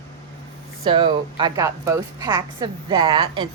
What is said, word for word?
So I got both packs of that, and